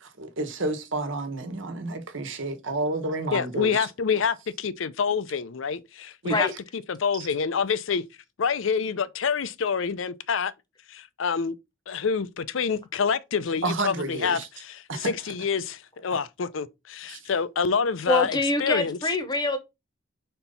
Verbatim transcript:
is so spot on, Mignon, and I appreciate all of the Yeah, we reminders. have to we have to keep evolving, right? We have Right. to keep evolving. And obviously right here you've got Terry's story and then Pat, um, who between collectively A you hundred probably have years. sixty years. Well, so a lot of Well, uh, do you get experience. free real